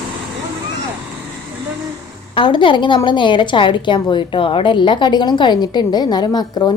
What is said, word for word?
അവിടെ നിന്ന് ഇറങ്ങി നമ്മൾ നേരെ ചായ കുടിക്കാൻ പോയിട്ടോ. അവിടെ എല്ലാ കടികളും കഴിഞ്ഞിട്ടുണ്ട്, എന്നാലും മക്രോണി